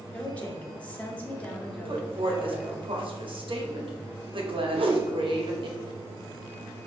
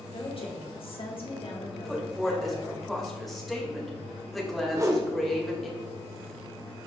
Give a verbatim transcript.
Bill Jenkins sends me down a put forth this preposterous statement that Glenn is the creator.